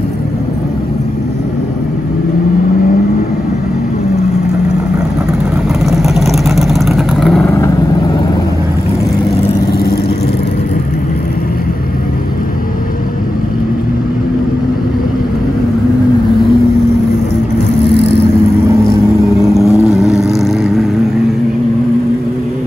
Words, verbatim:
(no speech)